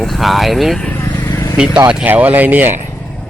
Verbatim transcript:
ขายนี่มีต่อแถวอะไรเนี่ย